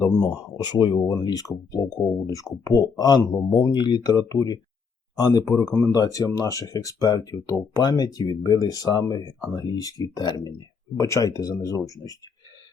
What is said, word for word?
давно освоював англійську поплавкову вудочку по англомовній літературі, а не по рекомендаціям наших експертів, то в пам'яті відбили саме англійські терміни. Вибачайте за незручності.